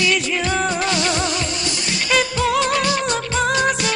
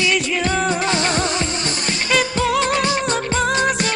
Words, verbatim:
is young.